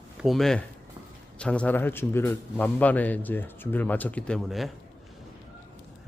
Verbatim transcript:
봄에 장사를 할 준비를 만반에 이제 준비를 마쳤기 때문에